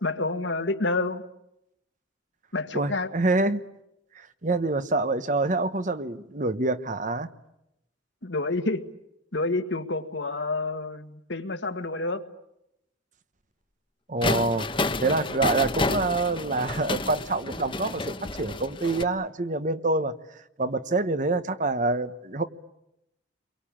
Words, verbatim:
Bật uống uh, leader, bật chỗ khác. Nghe gì mà sợ vậy trời, thế ông không sợ bị đuổi việc hả? Đuổi đuổi với trụ cột của team mà sao mà đuổi được? Ồ, thế là gọi là cũng uh, là quan trọng, cũng đóng góp vào sự phát triển của công ty á, chứ nhà bên tôi mà mà bật sếp như thế là chắc là